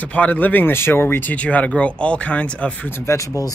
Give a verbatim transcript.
to Potted Living, the show where we teach you how to grow all kinds of fruits and vegetables